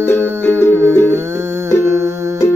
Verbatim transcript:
(no speech)